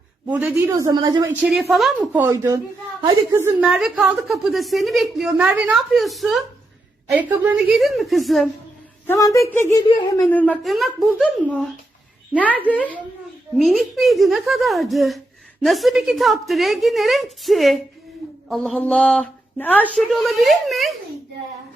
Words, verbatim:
Burada değil o zaman. Acaba içeriye falan mı koydun? Hadi kızım, Merve kaldı kapıda seni bekliyor. Merve ne yapıyorsun? Ayakkabılarını giydin mi kızım? Tamam bekle, geliyor hemen Irmak. Irmak buldun mu? Nerede? Minik miydi? Ne kadardı? Nasıl bir kitaptı? Rengi ne renkti? Allah Allah. Aa, şurada olabilir mi?